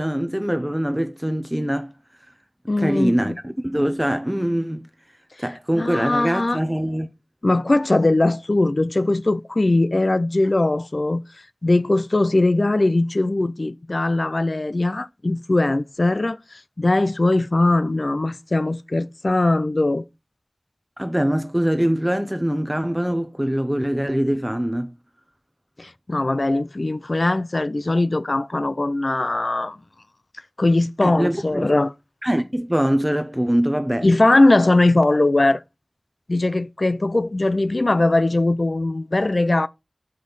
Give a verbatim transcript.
Mm, sembra proprio una personcina Mh. carina, capito, cioè, mhmm, ceh comunque la ragazza Ah, ma qua c'ha dell'assurdo, ceh questo qui era geloso dei costosi regali ricevuti dalla Valeria, influencer, dai suoi fan. Ma stiamo scherzando? Vabbè, ma scusa, gli influencer non campano co' quello, coi legali dei fan. No vabbè, l'inf gli influencer di solito campano con con gli Eh, le sponsor. eh, gli sponsor appunto, I vabbè. fan sono i follower. Dice che che poco giorni prima aveva ricevuto un bel rega